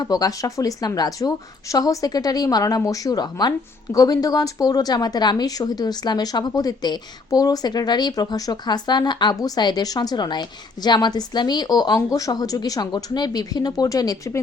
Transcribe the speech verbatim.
অধ্যাপক আশরাফুল ইসলাম রাজু, সহ সেক্রেটারি মাওলানা মশিউর রহমান, গোবিন্দগঞ্জ পৌর জামায়াতের আমির শহীদুল ইসলামের সভাপতিত্বে পৌর সেক্রেটারি প্রভাষক হাসান আবু সাইদের সঞ্চালনায় জামাত ইসলামী ও অঙ্গ সহযোগী সংগঠনের বিভিন্ন পর্যায়ের নেতৃবৃন্দ